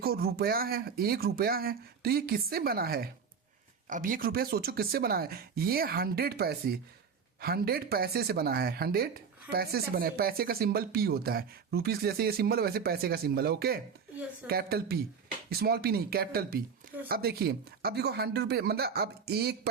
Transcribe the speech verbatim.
रुपया है, एक रुपया है, तो ये किससे बना है? अब एक रुपया सोचो किससे बना है? ये हंड्रेड पैसे हंड्रेड पैसे से बना है, हंड्रेड पैसे से बना है। पैसे का सिंबल पी होता है, रुपीज जैसे ये सिंबल वैसे पैसे का सिंबल है। Okay, capital P, small P नहीं, कैपिटल पी। अब देखिए, अब देखो हंड्रेड रुपये मतलब अब एक